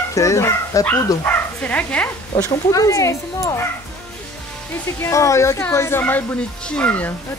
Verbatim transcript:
Poodle. É poodle. Será que é? Eu acho que é um poodlezinho. Olha esse, amor. Esse aqui é Olha, olha que coisa mais bonitinha. Eu